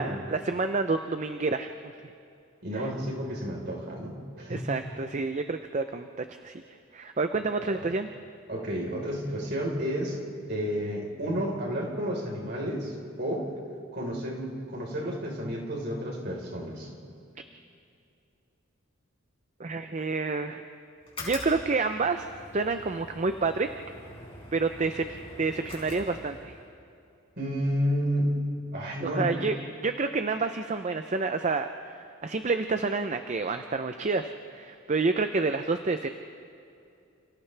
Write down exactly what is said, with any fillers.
la semana do- dominguera. Y nada más así porque se me antoja, ¿no? Exacto, sí, yo creo que estaba como está chistosilla. A ver, cuéntame otra situación. Ok, otra situación es, eh, uno, hablar con los animales o conocer, conocer los pensamientos de otras personas. Eh, yo creo que ambas suenan como que muy padre, pero te, decep- te decepcionarías bastante. Mm, ay, O sea, bueno, yo, yo creo que en ambas sí son buenas. Suena- o sea, a simple vista suenan a que van a estar muy chidas. Pero yo creo que de las dos te, decep-